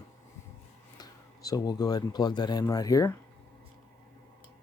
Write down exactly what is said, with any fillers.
So we'll go ahead and plug that in right here.